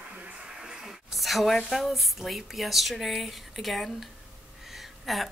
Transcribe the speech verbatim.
So I fell asleep yesterday again at